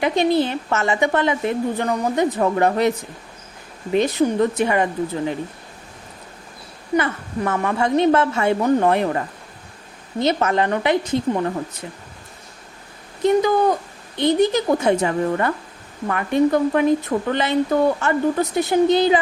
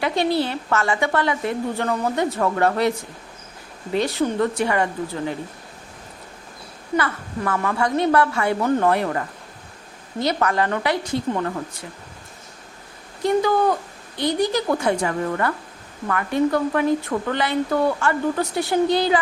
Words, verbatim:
তাকে নিয়ে পালাতে পালাতে দুজনের মধ্যে ঝগড়া হয়েছে। বেশ সুন্দর চেহারার দুজনেরই। না, মামা ভাগ্নি বা ভাই বোন নয়, ওরা নিয়ে পালানোটাই ঠিক মনে হচ্ছে। কিন্তু এইদিকে কোথায় যাবে ওরা? মার্টিন কোম্পানির ছোট লাইন তো আর দুটো স্টেশন গিয়েই